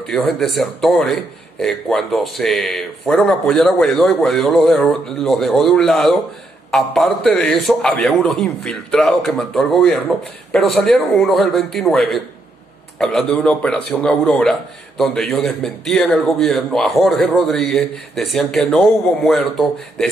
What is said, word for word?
en desertores, eh, cuando se fueron a apoyar a Guaidó y Guaidó los dejó, los dejó de un lado. Aparte de eso, había unos infiltrados que mandó el gobierno, pero salieron unos el veintinueve, hablando de una operación Aurora, donde ellos desmentían el gobierno, a Jorge Rodríguez, decían que no hubo muertos,